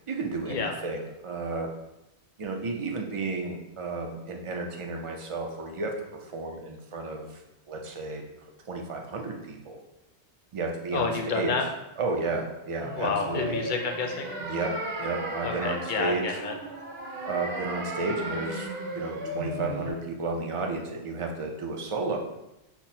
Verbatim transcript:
You can do Yeah. anything. Uh, you know, e- even being um, an entertainer myself, where you have to perform in front of, let's say, twenty-five hundred people. You have to be Oh, on and you've done stage. that? Oh yeah, yeah, Wow. In absolutely. music, I'm guessing? Yep, yep. I've been Okay. on Yeah, I stage. get that. Uh, been on stage, and there's you know twenty-five hundred people out in the audience, and you have to do a solo.